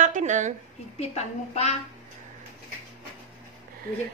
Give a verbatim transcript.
Akin ah. Higpitan mo pa.